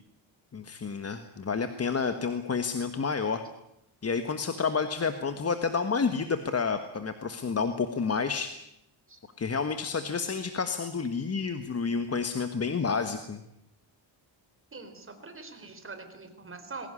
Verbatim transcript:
enfim, né? Vale a pena ter um conhecimento maior. E aí, quando o seu trabalho estiver pronto, vou até dar uma lida para me aprofundar um pouco mais, porque realmente eu só tive essa indicação do livro e um conhecimento bem básico. Sim, só para deixar registrada aqui uma informação,